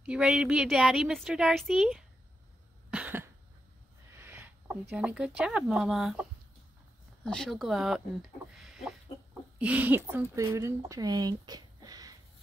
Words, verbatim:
You ready to be a daddy, Mister Darcy? You've done a good job, Mama. Well, she'll go out and eat some food and drink.